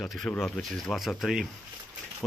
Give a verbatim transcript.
piaty február dvetisícdvadsaťtri.